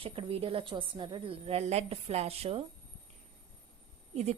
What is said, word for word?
ఇక్కడ వీడియోలో చూస్తున్నారు రెడ్ ఫ్లాష్. ఇది